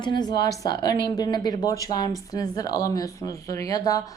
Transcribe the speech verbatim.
varsa, örneğin birine bir borç vermişsinizdir, alamıyorsunuzdur ya da